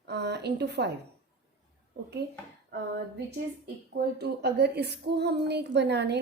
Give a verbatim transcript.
uh, into five, okay, which is equal to, अगर इसको हमने बनाने